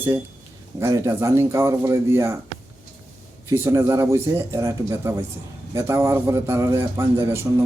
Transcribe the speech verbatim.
গাড়িটা জার্নিং খাওয়ার পরে দিয়া পিছনে যারা বইছে এরা একটু ব্যথা পাইছে। ব্যথা হওয়ার পরে তারা পাঞ্জাবে শূন্য